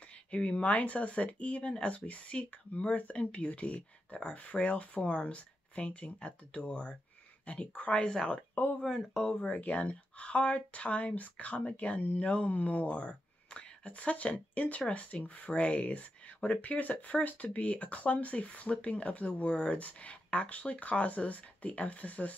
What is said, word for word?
He reminds us that even as we seek mirth and beauty, there are frail forms fainting at the door. And he cries out over and over again, hard times come again no more. That's such an interesting phrase. What appears at first to be a clumsy flipping of the words actually causes the emphasis